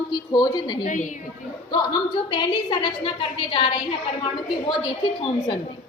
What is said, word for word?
की खोज नहीं हुई थी। तो हम जो पहली संरचना करने जा रहे हैं परमाणु की वो दी थी थॉमसन ने।